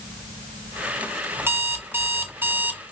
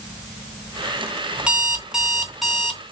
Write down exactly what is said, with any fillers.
(no speech)